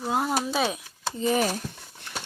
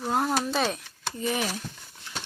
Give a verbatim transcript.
그거 하나인데 이게